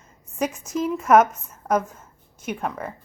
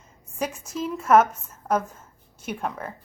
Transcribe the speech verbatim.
sixteen cups of cucumber.